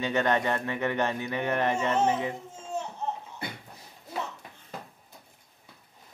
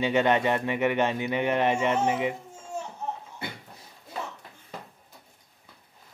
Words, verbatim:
Nagar, Azad Nagar, Gandhinagar, Azad Nagar.